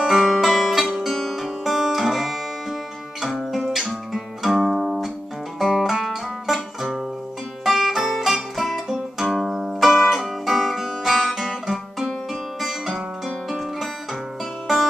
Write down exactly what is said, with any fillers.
(no speech)